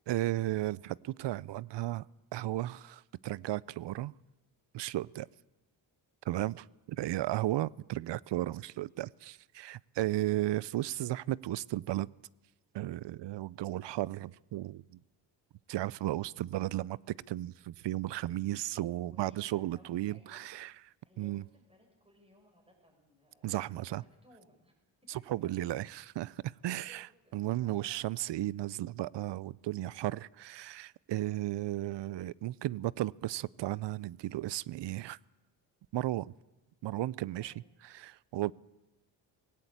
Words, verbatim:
آه، الحدوتة عنوانها قهوة بترجعك لورا مش لقدام. تمام. هي قهوة بترجعك لورا مش لقدام. آه، في وسط زحمة وسط البلد. آه، والجو الحر وانت عارفة بقى وسط البلد لما بتكتم في يوم الخميس وبعد شغل اه طويل. حقيقي. ايوه مم، وسط البلد كل يوم عادة زحمة صح؟ مكتوم. صبح وبالليل أي. بالظبط المهم ف والشمس ايه نازلة بقى والدنيا حر. آه، ممكن بطل القصة بتاعنا نديله اسم ايه؟ مروان. مروان كان ماشي. مروان. هو